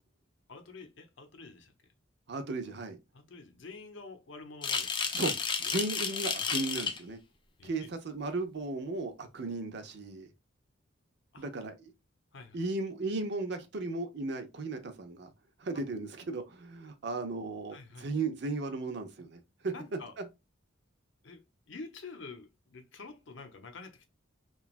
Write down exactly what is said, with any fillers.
アウトレイえアウトレイジでしたっけ？アウトレイジ、はい。アウトレイジ全員が悪者なんですか？そう、全員が悪人なんですよね。警察マルボウも悪人だし、だから、はい、いいいいもんが一人もいない小日向さんが出てるんですけど、あの、はいはい、全員全員悪者なんですよね。なんかえ YouTube でちょろっとなんか流れてき